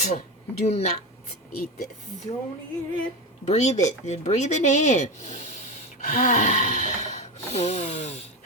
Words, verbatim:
Oh. Do not eat this. Don't eat it. Breathe it. Breathe it in.